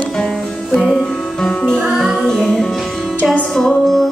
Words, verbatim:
with me, and just for